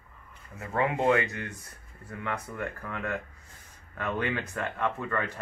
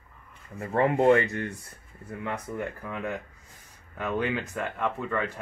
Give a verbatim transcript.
And the rhomboids is, is a muscle that kind of uh, limits that upward rotation.